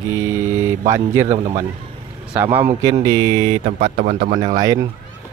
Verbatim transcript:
Lagi banjir teman-teman. Sama mungkin di tempat teman-teman yang lain